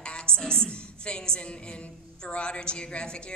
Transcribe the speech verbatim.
access things in, in broader geographic areas.